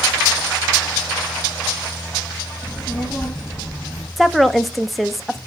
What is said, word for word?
Several instances of